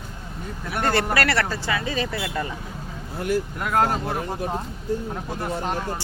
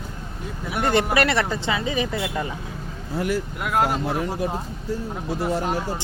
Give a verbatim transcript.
అంటే ఇది ఎప్పుడైనా కట్టొచ్చా అండి? రేపే కట్టాలా? బుధవారం